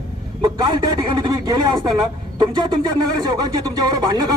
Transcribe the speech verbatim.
मग काल त्या ठिकाणी तुम्ही गेले असताना तुमच्या तुमच्या नगरसेवकांचे तुमच्यावर भांडणं